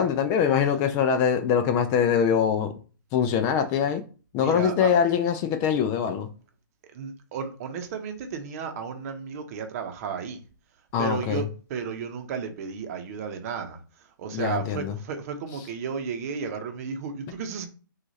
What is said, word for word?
también, me imagino que eso era de, de lo que más te debió funcionar a ti ahí. ¿No Mira, conociste a a- alguien así que te ayude o algo? en- hon- honestamente tenía a un amigo que ya trabajaba ahí, Ah, pero ok, yo, pero yo nunca le pedí ayuda de nada. O ya sea, fue, entiendo. fue, fue como que yo llegué y agarró y me dijo, ¿y tú qué haces?